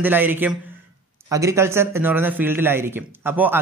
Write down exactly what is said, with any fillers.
ഇതിലായിരിക്കും agriculture എന്ന് പറയുന്ന ഫീൽഡിലായിരിക്കും. അപ്പോൾ